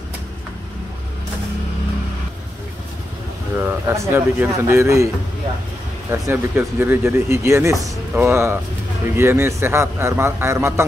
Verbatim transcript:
Ya, esnya bikin sendiri. Esnya bikin sendiri jadi higienis. Wah, higienis, sehat, air, air matang.